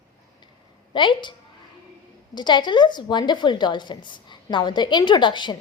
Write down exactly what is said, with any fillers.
Right? The title is Wonderful Dolphins. Now the introduction.